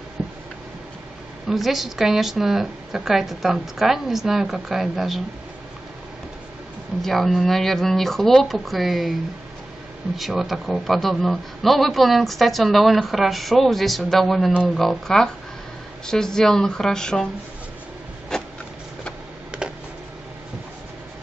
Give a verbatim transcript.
Ну, здесь вот, конечно, какая-то там ткань, не знаю какая даже. Явно, наверное, не хлопок и ничего такого подобного. Но выполнен, кстати, он довольно хорошо. Здесь вот довольно на уголках все сделано хорошо.